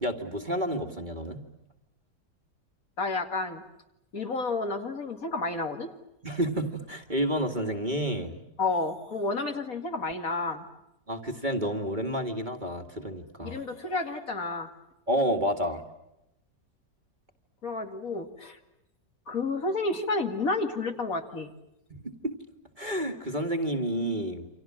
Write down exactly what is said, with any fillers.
야, 또 뭐 생각나는 거 없었냐, 너는? 나 약간 일본어나 선생님 생각 많이 나거든? 일본어 선생님. 어, 그 원어민 선생님 생각 많이 나. 아, 그 쌤 너무 오랜만이긴 하다, 들으니까. 이름도 특이하긴 했잖아. 어, 맞아. 그래가지고 그 선생님 시간에 유난히 졸렸던 것 같아. 그 선생님이